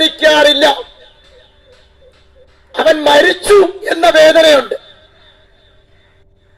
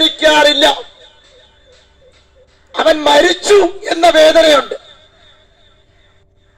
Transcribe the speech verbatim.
ില്ല അവൻ മരിച്ചു എന്ന വേദനയുണ്ട്.